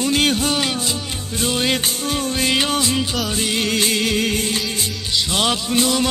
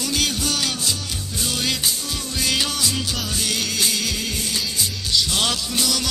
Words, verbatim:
তুমি রয়েছো এই অন্তরে স্বপ্ন